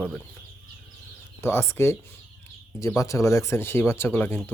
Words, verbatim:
পারবেন। তো আজকে যে বাচ্চাগুলো দেখছেন সেই বাচ্চাগুলো কিন্তু